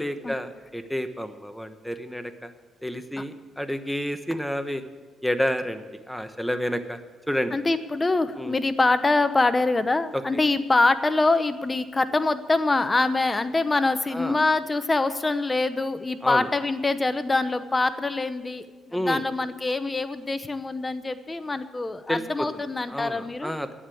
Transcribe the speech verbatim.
లేక ఆ! ఎటే పమ్మ ఒంటరి నడక తెలిసి ఆ! అడుగేసినావే ఎడారంటి ఆశల వెనక. చూడండి. అంటే ఇప్పుడు హ్మ్. మీరు ఈ పాట పాడారు గదా! ఓకే. అంటే ఈ పాటలో ఇప్పుడు ఈ కథ మొత్తం ఆ- ఆమె అంటే మనం ఆ! సినిమా చూసే అవసరం లేదు. ఈ అవును. పాట వింటే చాలు దానిలో పాత్రలేంది, హ్మ్. దానిలో మనకేమి ఏ ఉద్దేశ్యం ఉందని చెప్పి మనకు తెలిసిపోతుంది. అర్థమవుతుందంటారా అవును. మీరు? ఆ!